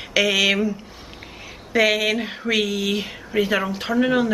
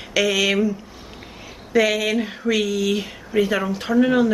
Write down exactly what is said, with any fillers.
Um, then we read our own turning on